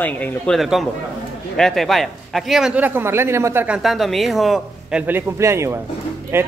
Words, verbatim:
En, en Locuras del Combo. Este, vaya, aquí en Aventuras con Marlene le vamos a estar cantando a mi hijo el feliz cumpleaños, ¿va? Este,